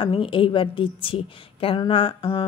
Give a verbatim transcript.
আমি এইবার দিচ্ছি, কেননা